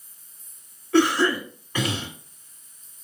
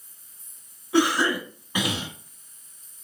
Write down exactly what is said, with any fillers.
(no speech)